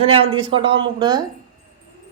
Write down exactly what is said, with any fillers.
ఏమైనా తీసుకుంటావా ఇప్పుడు?